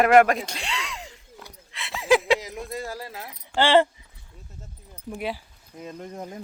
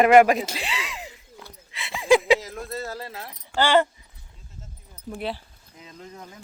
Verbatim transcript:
वेळा बघितले बघूया.